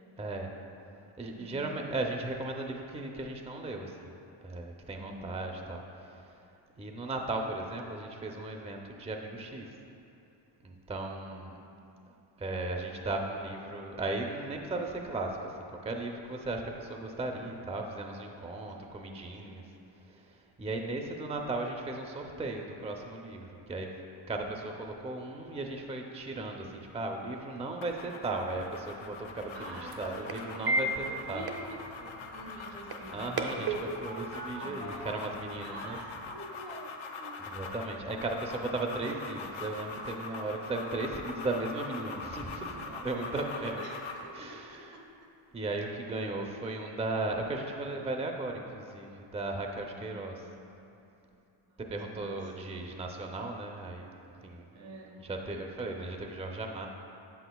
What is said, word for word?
É, geralmente, a gente recomenda livro que, que a gente não leu, assim, é, que tem vontade e tal. E no Natal, por exemplo, a gente fez um evento de Amigo X. Então, é, a gente dava um livro, aí não nem precisava ser clássico, assim, qualquer livro que você acha que a pessoa gostaria e tal. Fizemos um encontro, comidinhas. E aí nesse do Natal a gente fez um sorteio do próximo livro, que aí cada pessoa colocou um e a gente foi tirando assim, tipo, ah, o livro não vai ser tal. Aí a pessoa que botou ficava triste, sabe? O livro não vai ser tal. Aham, a gente copiou desse vídeo aí, que eram umas meninas, né? Exatamente. Aí cada pessoa botava três livros. Eu lembro que teve uma hora que saiu três seguidos da mesma menina. Deu muita pena. E aí o que ganhou foi um da. É o que a gente vai, vai ler agora, inclusive, da Raquel de Queiroz. Você perguntou de, de nacional, né? Aí, enfim, já teve, eu falei, né? Já teve Jorge Amado.